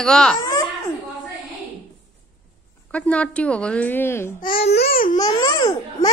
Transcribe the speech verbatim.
कति नटी भएको रे।